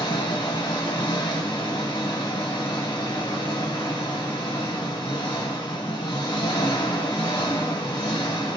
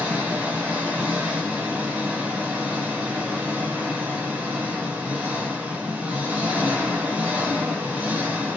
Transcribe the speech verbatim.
(no speech)